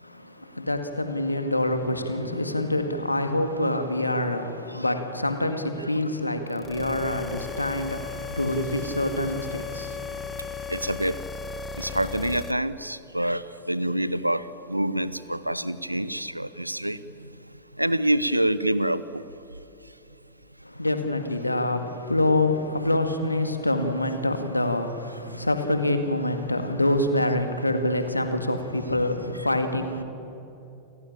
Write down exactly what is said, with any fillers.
That's the million dollar question, isn't it? I hope uh, we are, but sometimes it feels like uh, we are stuck to these circumstances. Yes, many times uh, when you read about movements for positive change throughout history, and it gives you a glimmer. Definitely, uh, though acknowledgements the moment of the suffragette movement, uh, those were incredible examples of people fighting